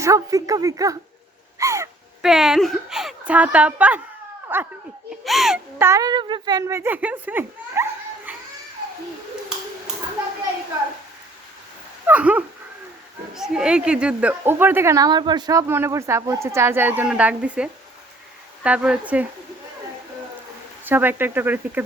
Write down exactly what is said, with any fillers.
সব ফিক্কা ফিক্কা প্যান ছাতা পান তারের উপরে প্যান বেজে গেছে। এই কি যুদ্ধ। উপর থেকে নামার পর সব মনে পড়ছে। আপু হচ্ছে চার্জারের জন্য ডাক দিছে, তারপর হচ্ছে সব একটা একটা করে ফিক্কা